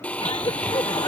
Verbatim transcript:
(no speech)